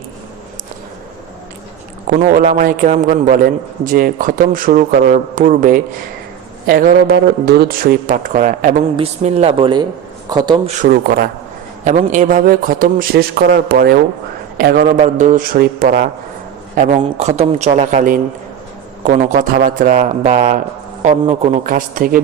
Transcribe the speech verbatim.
কোনো ওলামায়ে কেরামগণ বলেন যে খতম শুরু করার পূর্বে এগারো বার দরুদ শরীফ পাঠ করা এবং বিসমিল্লাহ বলে খতম শুরু করা এবং এভাবে খতম শেষ করার পরেও এগারো বার দরুদ শরীফ পড়া এবং খতম চলাকালীন কোনো কথাবার্তা বা অন্য কোনো কাজ থেকে